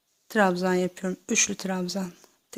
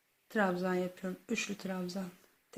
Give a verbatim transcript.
trabzan yapıyorum. Üçlü trabzan.